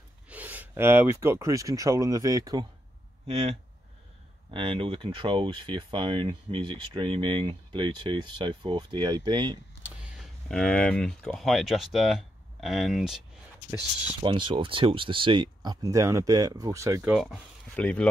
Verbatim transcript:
Uh, we've got cruise control on the vehicle, yeah, and all the controls for your phone, music streaming, Bluetooth, so forth, D A B. Um, got a height adjuster, and this one sort of tilts the seat up and down a bit. We've also got, I believe,